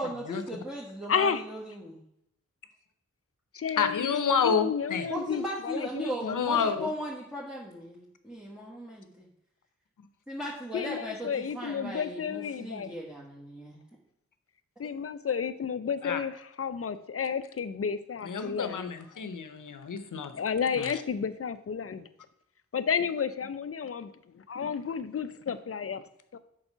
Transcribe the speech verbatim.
Inú wọn o. Mo ti bá ti lè mi ò mọ̀ pé wọ́n ní problem mi ì mọ moment. Tí bá ti wọlé ẹ̀kan tó ti fine báyìí mo sì lè di ẹ̀dà mi nìyẹn. Tí n bá sọ èyí tí mo gbé sí how much ẹ ti gbé sáà Fúlàní. Èèyàn gbọ́dọ̀ máa maintain irun yẹn if not. Ọ̀la ẹ ti gbé sáà Fúlàní. But anyway ṣá mo ní àwọn àwọn good good suppliers.